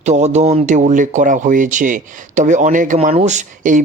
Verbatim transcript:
তদন্তে উল্লেখ করা হয়েছে। তবে অনেক মানুষ এই